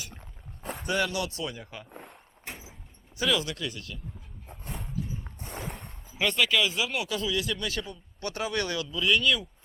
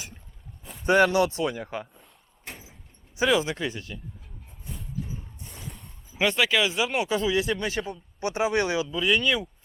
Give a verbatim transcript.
Це, наверное, от соняха. Серйозно крисячі. Ось таке ось зерно, кажу, якщо б ми ще потравили от бур'янів,